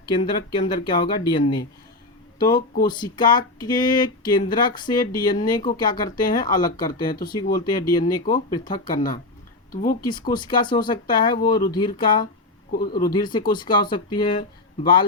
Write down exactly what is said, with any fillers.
केंद्रक के अंदर क्या होगा, डीएनए। तो कोशिका के केंद्रक से डीएनए को क्या करते हैं, अलग करते हैं, तो उसी को बोलते हैं डीएनए को पृथक करना। तो वो किस कोशिका से हो सकता है, वो रुधिर का रुधिर से कोशिका हो सकती है, बाल